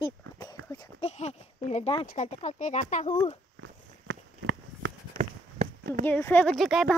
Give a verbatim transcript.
हो सकते हैं। मैं डांस करते करते जाता हूँ। छह बजे गए।